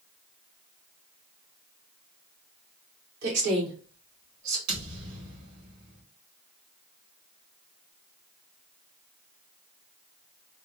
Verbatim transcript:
sixteen.